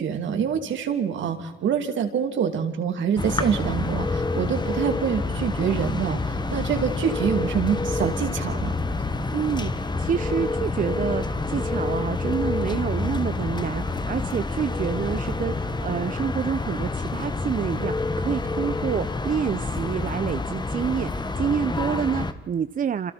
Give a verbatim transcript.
觉呢？因为其实我啊，无论是在工作当中还是在现实当中啊，我都不太会拒绝人的。那这个拒绝有什么小技巧吗？嗯，其实拒绝的技巧啊，真的没有那么的难，而且拒绝呢是跟呃生活中很多其他技能一样，可以通过练习来累积经验，经验多了呢，你自然而